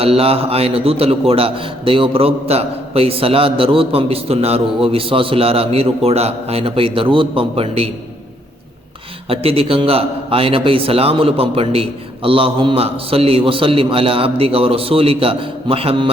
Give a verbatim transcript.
అల్లాహ్ ఆయన దూతలు కూడా దైవ ప్రవక్తపై సలా దరూద్ పంపిస్తున్నారు. ఓ విశ్వాసులారా, మీరు కూడా ఆయనపై దరూద్ పంపండి, అత్యధికంగా ఆయనపై సలాములు పంపండి. అల్లాహుమ్మ సల్లి వసల్లిం అలా అబ్దిక వ రసూలిక ముహమ్మద్